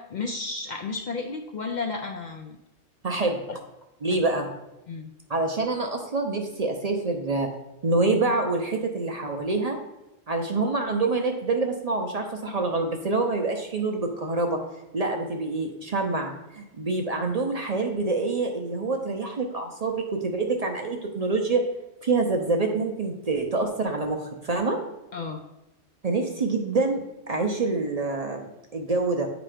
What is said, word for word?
مش مش فارق لِك والّا لأ أنا هاحب، ليه بقى؟ إمم. علشان أنا أصلًا نفسي أسافر نويبع والحتت اللي حواليها، علشان هُم عندهم هناك ده اللي باسمعه مش عارفة صح والّا غلط، بس اللي هو ما بيبقاش في نور بالكهربا، لأ بتبقي شمع، بيبقى عندهم الحياة البدائية اللي هو تريّح لِك أعصابِك وتبعدِك عن أي تكنولوجيا فيها ذبذبات ممكن ت تأثّر على مخِّك، فاهمة؟ آه. فنفسي جدًا أعيش ال الجو ده.